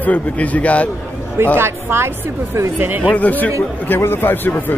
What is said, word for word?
Food because you got. We've uh, got five superfoods in it. What are the super? Okay, what are the five superfoods?